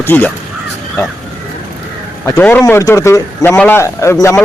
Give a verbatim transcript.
പറ്റിയില്ല. ആ ചോറും മേടിച്ചു കൊടുത്ത് നമ്മളെ നമ്മളെ